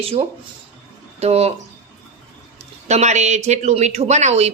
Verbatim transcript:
તો તમારે જેટલું મીઠું બનાવવું